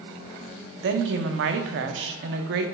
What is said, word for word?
Then came a mighty crash, and a great